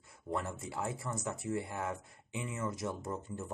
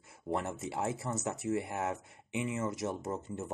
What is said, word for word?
one of the icons that you have in your jailbroken device